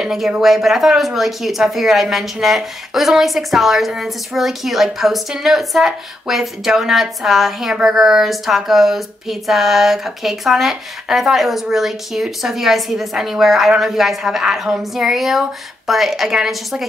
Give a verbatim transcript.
in a giveaway, but I thought it was really cute, so I figured I'd mention it. It was only six dollars, and it's this really cute like post-it note set with donuts, uh, hamburgers, tacos, pizza, cupcakes on it, and I thought it was really cute. So if you guys see this anywhere, I don't know if you guys have at-homes near you, but again, it's just like a